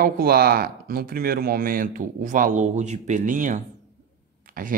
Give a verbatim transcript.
calcular no primeiro momento o valor de P', a gente